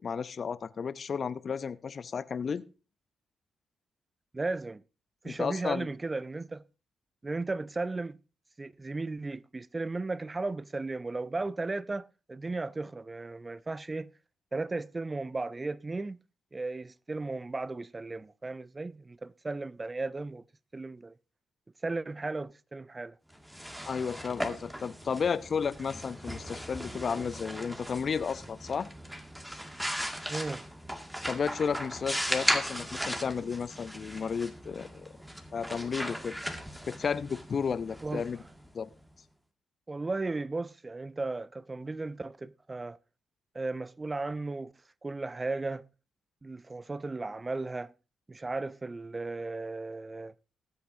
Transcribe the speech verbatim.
معلش لا قطعك، طبيعة الشغل عندكم لازم اتناشر ساعة كاملين؟ لازم. انت مفيش مفيش اقل اصلا. من كده، لان انت لان انت بتسلم س- زميل ليك بيستلم منك الحاله وبتسلمه. لو بقوا ثلاثه الدنيا هتخرب، يعني ما ينفعش ايه ثلاثه يستلموا من بعض، هي اتنين يستلموا من بعض ويسلموا. فاهم ازاي؟ انت بتسلم بني ادم وبتستلم بني بتسلم حاله وبتستلم حاله. ايوه فاهم قصدك. طب طبيعة شغلك مثلا في المستشفيات بتبقى عاملة ازاي؟ انت تمريض اصلا صح؟ امم طبيعة شغلك في المستشفيات مثلا انك ممكن تعمل ايه مثلا للمريض آه، كتمريض وكده؟ بتساعد الدكتور ولا وال- بتعمل إيه بالظبط؟ والله بص، يعني انت كتمريض انت بتبقى آه، مسؤول عنه في كل حاجه، الفحوصات اللي عملها، مش عارف ال